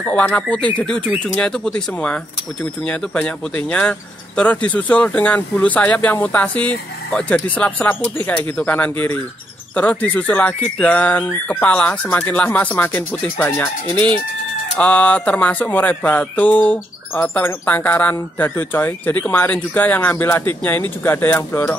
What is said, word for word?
Kok warna putih, jadi ujung-ujungnya itu putih semua. Ujung-ujungnya itu banyak putihnya. Terus disusul dengan bulu sayap yang mutasi, kok jadi selap-selap putih kayak gitu kanan kiri. Terus disusul lagi dan kepala semakin lama semakin putih banyak. Ini uh, termasuk murai batu uh, tangkaran dado coy. Jadi kemarin juga yang ngambil adiknya ini juga ada yang blorok